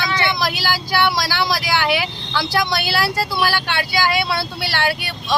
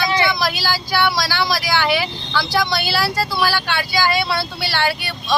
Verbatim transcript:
आमच्या महिलांच्या मनामध्ये आहे. आमच्या महिलांचं तुम्हाला काळजी आहे म्हणून तुम्ही लाडकी